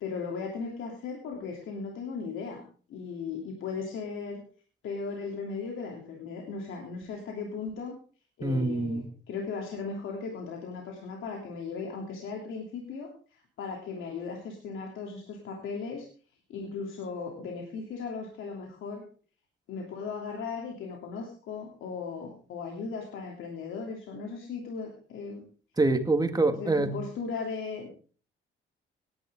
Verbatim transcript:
pero lo voy a tener que hacer porque es que no tengo ni idea y y puede ser peor el remedio que la enfermedad. No, o sea, no sé hasta qué punto, Mm, eh, creo que va a ser mejor que contrate una persona para que me lleve, aunque sea al principio, para que me ayude a gestionar todos estos papeles, incluso beneficios a los que a lo mejor me puedo agarrar y que no conozco, o o ayudas para emprendedores, o no sé si tú, eh, sí, ubico, desde tu eh, postura de